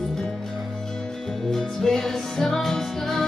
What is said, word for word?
It's where the sun's gone.